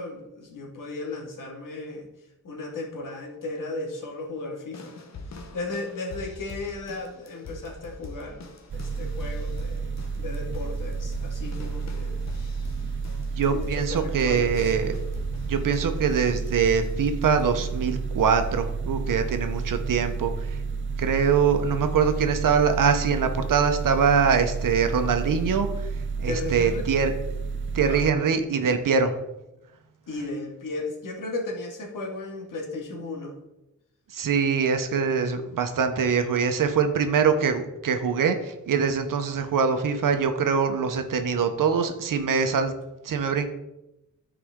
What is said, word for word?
Yo podía lanzarme una temporada entera de solo jugar FIFA. ¿Desde, desde qué edad empezaste a jugar este juego de, de deportes? Así como que... Yo pienso que... Yo pienso que desde FIFA dos mil cuatro, uh, que ya tiene mucho tiempo. Creo, no me acuerdo quién estaba. Ah, sí, en la portada estaba este Ronaldinho, este Thierry, Thierry Henry y Del Piero. Y Del Piero, yo creo que tenía ese juego en PlayStation uno. Sí, es que es bastante viejo y ese fue el primero que, que jugué y desde entonces he jugado FIFA. Yo creo los he tenido todos. Si me sal, si me brinco